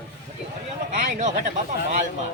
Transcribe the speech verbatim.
કાંઈ ન ઘટે બાપા માલમાં.